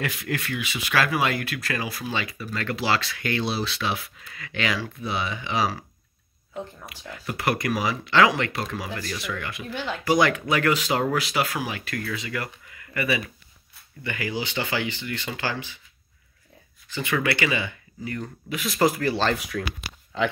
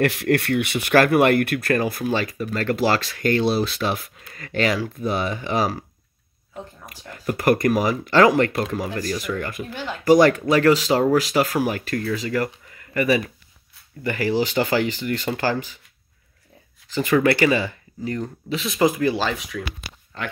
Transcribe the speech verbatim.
if if you're subscribed to my YouTube channel from like the Mega Bloks Halo stuff and the um Pokemon stuff. The Pokemon. I don't make Pokemon That's videos true. very often. Like but like Lego Star Wars stuff from like two years ago. And then the Halo stuff I used to do sometimes. Yeah. Since we're making a new... This is supposed to be a live stream.